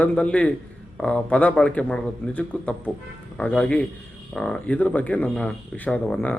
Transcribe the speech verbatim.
ಸದನದಲ್ಲಿ ಪದ ಬಳಕೆ ಮಾಡೋದು ನಿಜಕ್ಕೂ ತಪ್ಪು. ಹಾಗಾಗಿ ಇದ್ರ ಬಗ್ಗೆ ನನ್ನ ವಿಷಾದವನ್ನು